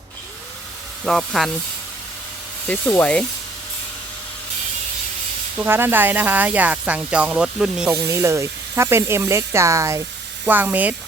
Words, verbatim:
รอบคันสวยๆลูกค้าท่านใดนะคะอยากสั่งจองรถรุ่นนี้ตรงนี้เลยถ้าเป็น เอ็ม เล็กจ่ายกว้างเมตร